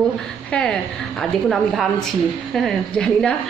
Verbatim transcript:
হ্যাঁ আর দেখুন আমি ঘামছি, হ্যাঁ জানি না